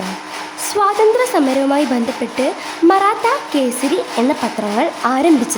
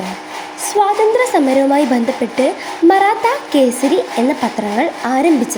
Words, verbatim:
സ്വാതന്ത്ര്യ സമരവുമായി ബന്ധപ്പെട്ട് മറാത്ത കേസരി എന്ന പത്രങ്ങൾ ആരംഭിച്ചത്